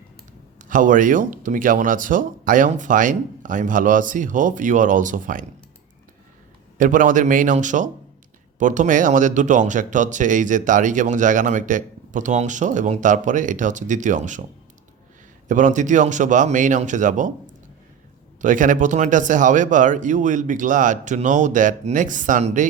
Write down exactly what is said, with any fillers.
How are you, তুমি কেমন আছো? আই এম ফাইন, আমি ভালো আছি। Hope you are also fine. এরপর আমাদের মেইন অংশ। প্রথমে আমাদের দুটো অংশ, একটা হচ্ছে এই যে তারিখ এবং জায়গা নাম, একটা প্রথম অংশ, এবং তারপরে এটা হচ্ছে দ্বিতীয় অংশ। এবার তৃতীয় অংশ বা মেইন অংশে যাব। তো এখানে প্রথম এটা আছে, however you will be glad to know that next Sunday